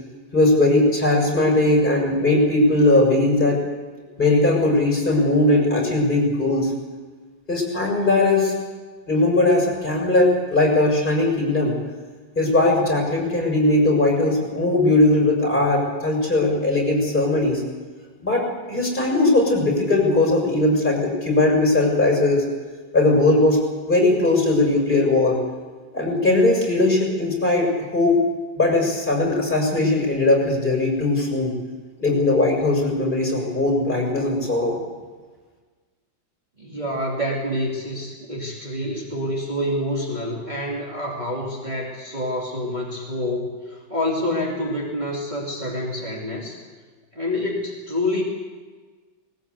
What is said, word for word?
He was very charismatic and made people uh, believe that America could reach the moon and achieve big goals. His time there is remembered as a Camelot, like a shining kingdom. His wife, Jacqueline Kennedy, made the White House more beautiful with art, culture, elegant ceremonies. But his time was also difficult because of events like the Cuban Missile Crisis, where the world was very close to the nuclear war. And Kennedy's leadership inspired hope, but his sudden assassination ended up his journey too soon, leaving the White House with memories of both brightness and sorrow. Yeah, that makes his history story so emotional, and a house that saw so much hope also had to witness such sudden sadness. And it truly